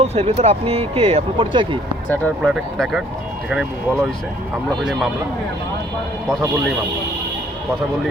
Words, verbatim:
এর ভিতরে আপনি কে, আপনার পরিচয় কি? সেন্টার প্ল্যাটেক প্ল্যাকার্ড, এখানে বলা হয়েছে হামলা হইলে মামলা, কথা বললেই মামলা, কথা বললেই